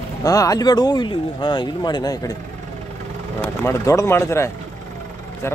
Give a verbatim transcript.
ಹಾಂ ಅಲ್ಲಿ ಬೇಡ ಇಲ್ಲಿ ಹಾಂ ಇಲ್ಲಿ ಮಾಡಿನಾ ಈ ಕಡೆ ಹಾಂ ಮಾಡಿ ದೊಡ್ಡದು ಮಾಡಿದ್ರೆ